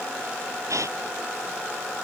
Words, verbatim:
(no speech)